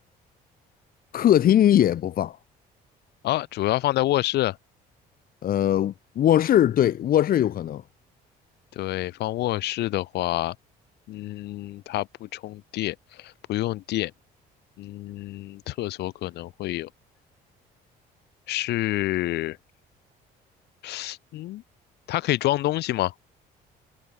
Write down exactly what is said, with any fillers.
客厅也不放。啊，主要放在卧室。呃，卧室对，卧室有可能。对，放卧室的话，嗯，它不充电，不用电。嗯，厕所可能会有，是，嗯，它可以装东西吗？